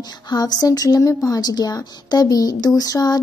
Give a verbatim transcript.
Half सेंट्रियम में पहुंच गया। तभी दूसरा